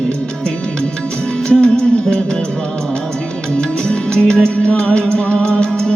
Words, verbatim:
ചന്ദനവാതി നിനക്കായി മാത്രം